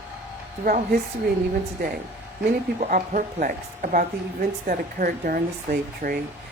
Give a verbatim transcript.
Throughout history and even today, many people are perplexed about the events that occurred during the slave trade